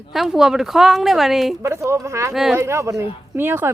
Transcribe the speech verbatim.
ทั้งผัวบดคล้องได้บ่นี่บ่ได้โทรมาหาผัวอีกเนาะบ่นี่เมียข่อย